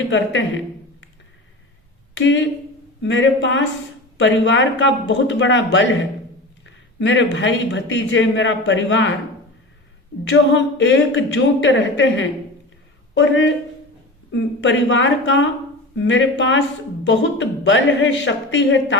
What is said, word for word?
करते हैं कि मेरे पास परिवार का बहुत बड़ा बल है, मेरे भाई भतीजे, मेरा परिवार, जो हम एकजुट रहते हैं और परिवार का मेरे पास बहुत बल है, शक्ति है।